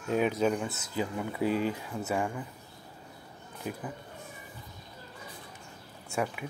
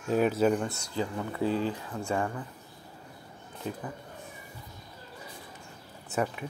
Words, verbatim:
Eighth elements German की exam है, ठीक है, एक्सेप्टेड।